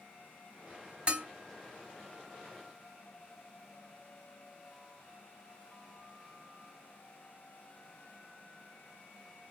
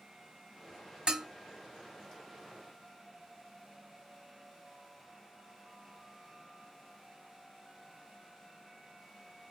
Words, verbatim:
(no speech)